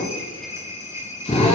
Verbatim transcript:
(no speech)